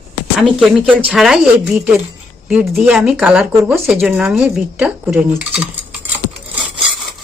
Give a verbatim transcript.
আমি কেমিক্যাল ছাড়াই এই বিটের বিট দিয়ে আমি কালার করব, সেজন্য আমি এই বিটটা করে নিচ্ছি।